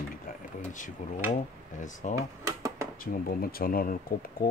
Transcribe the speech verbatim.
있습니다. 이런 식으로 해서 지금 보면 전원을 꼽고